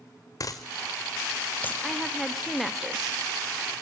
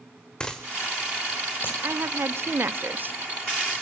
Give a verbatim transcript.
I have had two messes.